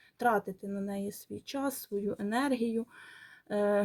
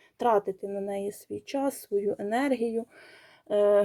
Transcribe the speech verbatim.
тратити на неї свій час, свою енергію.